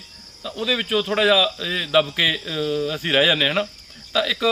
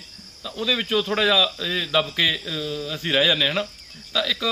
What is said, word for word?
ਤਾਂ ਉਹਦੇ ਵਿੱਚੋਂ ਥੋੜ੍ਹਾ ਜਿਹਾ ਇਹ ਦੱਬ ਕੇ ਅਸੀਂ ਰਹਿ ਜਾਂਦੇ ਹੈ ਨਾ। ਤਾਂ ਇੱਕ